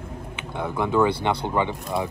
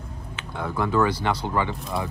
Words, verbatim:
Uh, Glendora is nestled right uh,